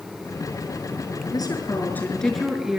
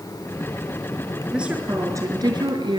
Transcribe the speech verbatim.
Mister Carlton, get your ear.